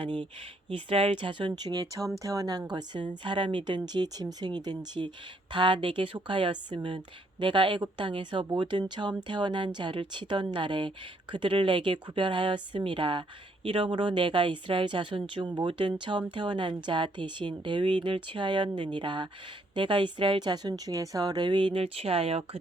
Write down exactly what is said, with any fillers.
아니 이스라엘 자손 중에 처음 태어난 것은 사람이든지 짐승이든지 다 내게 속하였음은 내가 애굽 땅에서 모든 처음 태어난 자를 치던 날에 그들을 내게 구별하였음이라. 이러므로 내가 이스라엘 자손 중 모든 처음 태어난 자 대신 레위인을 취하였느니라. 내가 이스라엘 자손 중에서 레위인을 취하여 그